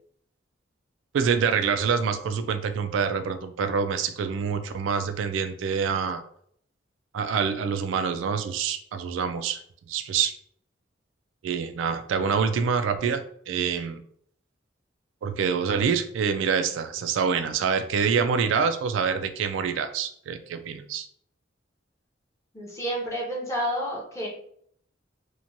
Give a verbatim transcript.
Pues de, de arreglárselas más por su cuenta que un perro. De pronto un perro doméstico es mucho más dependiente a, a, a- a los humanos, ¿no? A sus, a sus amos. Entonces, pues, eh, nada, te hago una última rápida, eh, porque debo salir. Eh, mira esta, esta está buena. ¿Saber qué día morirás o saber de qué morirás? ¿Qué, qué opinas? Siempre he pensado que